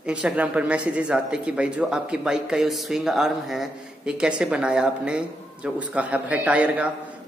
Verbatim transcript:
Instagram पर messages आते कि भाई जो आपकी बाइक का ये स्विंग आर्म है ये कैसे बनाया आपने, जो उसका हब है टायर का